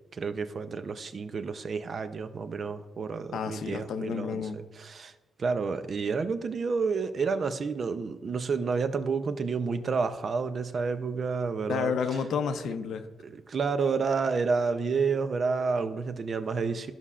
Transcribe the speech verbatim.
Creo que fue entre los cinco y los seis años, más o menos, por Ah, sí, dos mil diez, bastante temprano. dos mil once. Claro, y era contenido, eh, eran así, no, no sé, no había tampoco contenido muy trabajado en esa época, Claro, ¿verdad? era como todo más simple. Claro, era, era videos, ¿verdad? Algunos ya tenían más edición